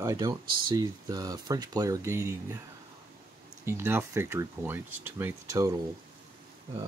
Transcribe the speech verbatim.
I don't see the French player gaining enough victory points to make the total uh,